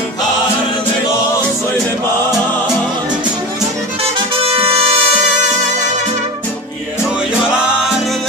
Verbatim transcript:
de gozo y de paz. Quiero llorar